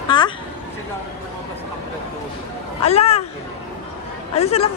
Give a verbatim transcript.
Ha? Ala! Ano sila?